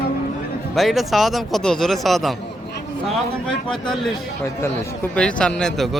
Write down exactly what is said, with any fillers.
ভাই এটা চাওয়া দাম কত? জোরে চাওয়া দাম? চাওয়া দাম ভাই পঁয়তাল্লিশ। পঁয়তাল্লিশ, খুব বেশি চান নেই তো?